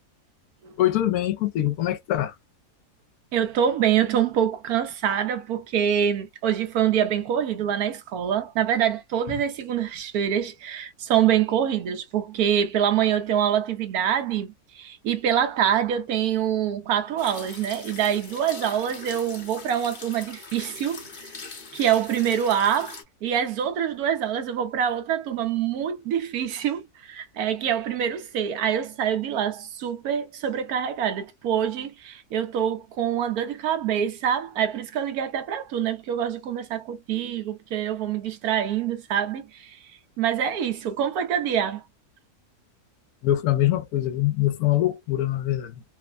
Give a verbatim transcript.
Oi, tudo bem? E contigo? Como é que tá? Eu tô bem, eu tô um pouco cansada porque hoje foi um dia bem corrido lá na escola. Na verdade, todas as segundas-feiras são bem corridas, porque pela manhã eu tenho aula atividade e pela tarde eu tenho quatro aulas, né? E daí duas aulas eu vou para uma turma difícil, que é o primeiro A, e as outras duas aulas eu vou para outra turma muito difícil, é, que é o primeiro C. Aí eu saio de lá super sobrecarregada. Tipo, hoje eu tô com uma dor de cabeça. Aí por isso que eu liguei até pra tu, né? Porque eu gosto de conversar contigo, porque eu vou me distraindo, sabe? Mas é isso. Como foi teu dia? Meu foi a mesma coisa, viu? Meu foi uma loucura, na verdade.